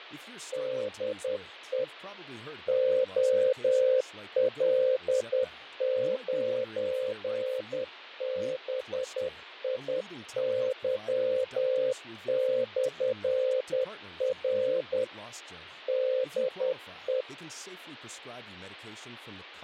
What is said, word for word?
If you're struggling to lose weight, you've probably heard about weight loss medications like Wegovy or Zepbound, and you might be wondering if they're right for you. Meet PlushCare, a leading telehealth provider with doctors who are there for you day and night to partner with you in your weight loss journey. If you qualify, they can safely prescribe you medication from the